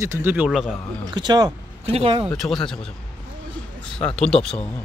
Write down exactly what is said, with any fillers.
등급이 올라가. 그쵸. 그니까 저거, 저거 사 저거 저거 사. 돈도 없어.